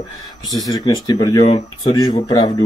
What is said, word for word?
Prostě si řekneš, ty brďo, co když opravdu